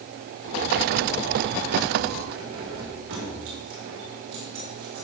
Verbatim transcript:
(no speech)